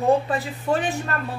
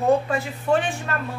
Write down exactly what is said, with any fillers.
roupas de folhas de mamão